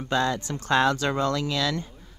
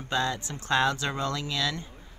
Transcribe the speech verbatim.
but some clouds are rolling in.